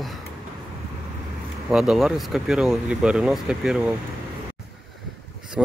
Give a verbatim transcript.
Лада Ларгус скопировал, либо Рено скопировал.